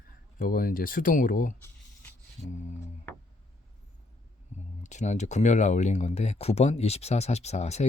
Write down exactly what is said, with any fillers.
요거는 이제 수동으로 어, 어, 지난주 금요일날 올린 건데 구 번, 이십사, 사십사 세